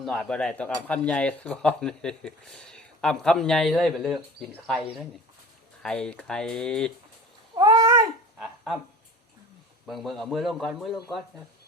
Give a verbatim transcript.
หน่อยบ่ได้ต้องเอาคำใหญ่ก่อนเอาคำใหญ่เลยไปเลือกกินไข่นั่นนี่ไข่ไข่โอ้ยอ่ะอ้ำเบิ่งเบิ่งเอามือลงก่อนมือลงก่อน